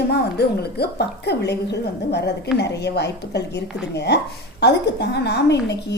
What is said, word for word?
வந்து உங்களுக்கு பக்க விளைவுகள் வந்து வர்றதுக்கு நிறைய வாய்ப்புகள் இருக்குதுங்க. அதுக்கு தான் நாம் இன்னைக்கு